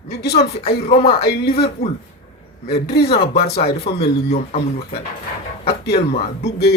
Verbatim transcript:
ñu gisoon fi ay Roma ay Liverpool mais dirigeant Barça yi dafa mel ni ñoom amuñu xel actuellement du